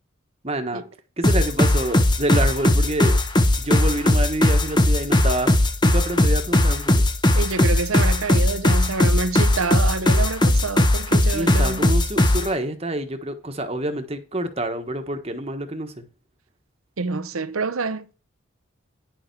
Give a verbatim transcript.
Mana, ¿qué será que pasó del árbol? Porque yo volví nomás a mi viaje el otro día y no estaba. Iba a preguntar, iba a preguntar un poco. Y yo creo que se habrá caído ya, se habrá marchitado, algo le habrá pasado, porque yo, Y está yo, como su, su raíz está ahí, yo creo, o sea, obviamente cortaron, pero ¿por qué? Nomás lo que no sé. y no sé, pero, ¿sabes?